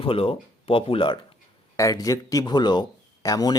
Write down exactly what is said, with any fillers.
হলো popular. Adjective হলো এমন